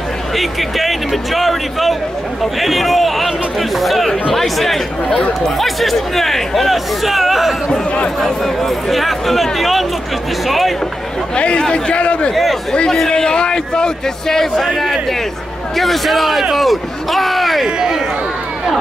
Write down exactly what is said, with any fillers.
he could gain the majority vote of any and all onlookers, sir. I say, what's his name? Yes, sir. You have to let the onlookers decide. Ladies and gentlemen, yes. we what's need an aye vote to save Hernandez. Give us an aye vote. Aye!